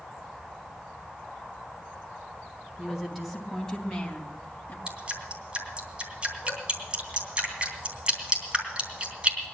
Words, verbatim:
He was a disappointed man.